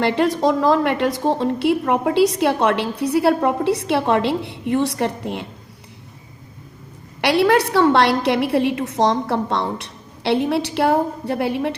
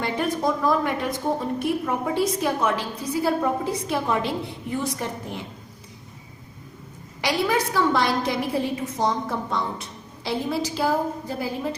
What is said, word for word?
Metals और non metals को उनकी प्रॉपर्टीज के अकॉर्डिंग, फिजिकल प्रॉपर्टीज के अकॉर्डिंग यूज करते हैं। Elements combine chemically to form compound. Element क्या हो, जब एलिमेंट